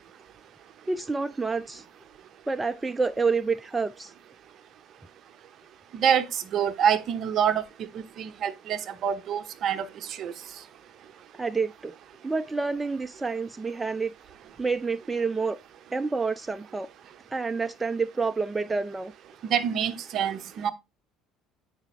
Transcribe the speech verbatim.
It's not much, but I figure every bit helps. That's good. I think a lot of people feel helpless about those kind of issues. I did too. But learning the science behind it made me feel more empowered somehow. I understand the problem better now. That makes sense. No,